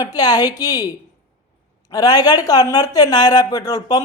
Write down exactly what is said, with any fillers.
म्हटले आहे की रायगड कॉर्नर ते नायरा पेट्रोल पंप